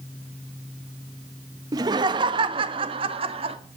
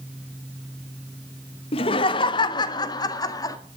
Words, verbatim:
(no speech)